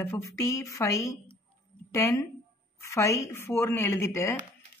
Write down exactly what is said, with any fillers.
fifty, five, ten, five, four னு எழுதிட்டு